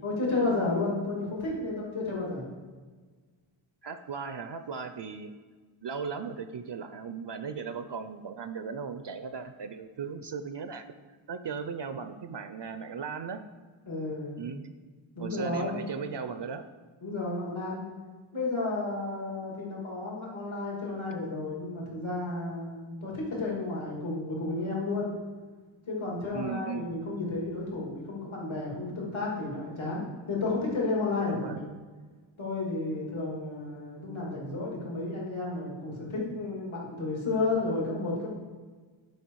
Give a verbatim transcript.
Tôi chưa chơi bao giờ luôn, tôi không thích nên tôi chưa chơi bao giờ. Half-Life hả? Half-Life thì lâu lắm rồi tôi chưa chơi lại không, và nếu giờ nó vẫn còn một anh rồi nó không chạy hết ta, tại vì hồi xưa xưa tôi nhớ là nó chơi với nhau bằng cái mạng mạng LAN đó. Ừ. Ừ. Hồi xưa anh em mình hay chơi với nhau bằng cái đó. Đúng rồi, mạng LAN. Bây giờ thì nó có mạng online, chơi online được rồi, nhưng mà thực ra tôi thích chơi bên ngoài cùng với cùng anh em luôn. Chứ còn chơi online thì mình không nhìn thấy đối thủ, mình không có bạn bè, không có tương tác thì nó lại chán. Nên tôi không thích chơi game online ở vậy. Tôi thì thường lúc nào rảnh rỗi thì có mấy anh em mình cùng sở thích bạn từ xưa rồi cấp một cấp